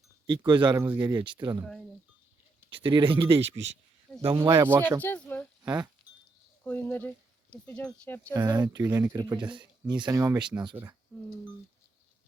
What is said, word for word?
İlk göz ağrımız geliyor Çıtır Hanım. Aynen. Çıtır'ın rengi değişmiş. Damla var ya bu şey akşam. Yapacağız mı? He? Koyunları keseceğiz, şey yapacağız. He, tüylerini kırpacağız. Nisan on beşinden sonra. Hmm.